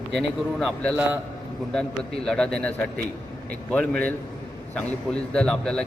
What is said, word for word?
जेणेकरून आपल्याला गुंडांप्रती लढा देण्यासाठी एक बळ मिळेल. सांगली पोलीस दल आपल्याला